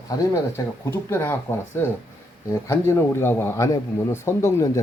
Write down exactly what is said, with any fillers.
다리미를 제가 고속대를 갖고 왔어요. 예, 관지는 우리가 안에 보면은 선동연자